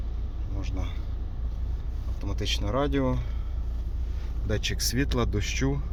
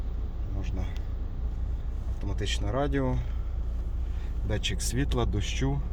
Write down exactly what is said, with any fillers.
Можна автоматичне радіо, датчик світла, дощу,